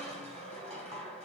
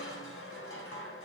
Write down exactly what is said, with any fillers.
(no speech)